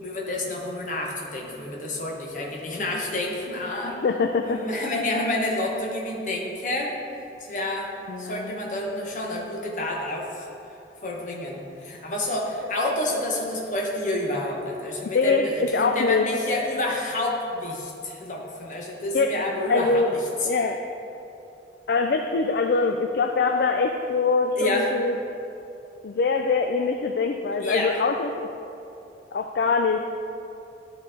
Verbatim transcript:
über das noch einmal nachzudenken, über das sollte ich eigentlich nachdenken, wenn ich an meinen Lottogewinn denke, das wär, sollte man da schon eine gute Tat auch vollbringen. Aber so Autos oder so, das bräuchte ich ja überhaupt nicht. Also mit dem könnte man mich ja überhaupt nicht locken, also das ja, wäre also, überhaupt nichts. Ja. Aber witzig, also ich glaube, wir haben da echt so ja. sehr, sehr ähnliche Denkweise. Ja. Also Autos auch gar nicht.